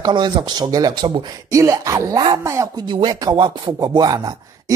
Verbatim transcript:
kaloweza kusogelea, kwa sababu ile alama ya kujiweka wakfu kwa Bwana